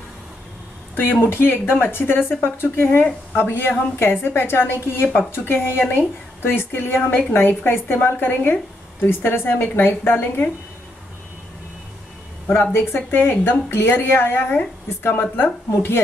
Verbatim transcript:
तो ये मुट्ठी एकदम अच्छी तरह से पक चुके हैं। अब ये हम कैसे पहचाने कि ये पक चुके हैं या नहीं, तो इसके लिए हम एक नाइफ का इस्तेमाल करेंगे। तो इस तरह से हम एक नाइफ डालेंगे और आप देख सकते हैं एकदम क्लियर ये आया है, इसका मतलब मुट्ठी